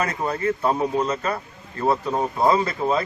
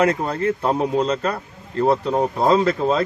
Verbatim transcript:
ಪ್ರಾಮಾಣಿಕವಾಗಿ ತಮ್ಮ ಮೂಲಕ ಇವತ್ತು ನಾವು ಪ್ರಾರಂಭಿಕವಾಗಿ